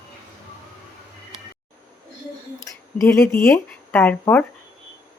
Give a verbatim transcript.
ঢেলে দিয়ে তারপর